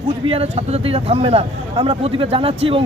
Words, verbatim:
কুচবিহারের ছাত্রছাত্রীরা থামবে না, আমরা প্রতিবাদ জানাচ্ছি এবং